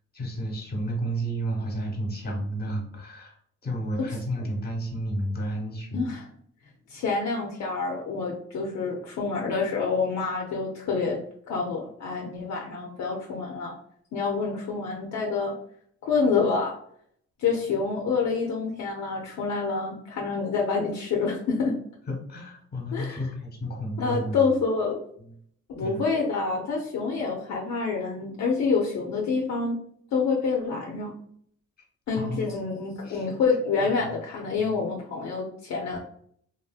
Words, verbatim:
就是熊的攻击欲望好像还挺强的，就我还真有点担心你们的安全。前两天儿我就是出门的时候，我妈就特别告诉我：“哎，你晚上不要出门了，你要不你出门带个棍子吧，这熊饿了一冬天了，出来了，看着你再把你吃了。”哇，那确实还挺恐啊，怖的。逗死我了！不对啊，会的，它熊也害怕人，而且有熊的地方都会被拦上。嗯，这哦，你你你会远远的看到，因为我们朋友前两